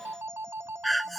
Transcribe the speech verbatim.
(no speech)